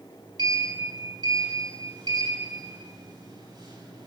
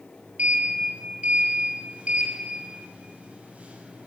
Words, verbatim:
(no speech)